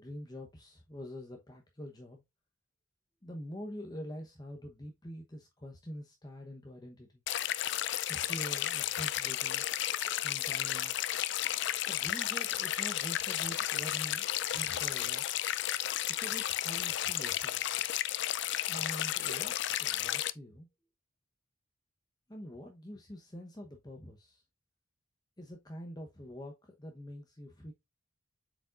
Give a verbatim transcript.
dream jobs versus the practical job, the more you realize how to deeply this question is tied into identity, the fear, responsibility, and timing. The dream job is not just about what you do for work, it's about how you see yourself and what excites you and what gives you sense of the purpose. Is a kind of work that makes you feel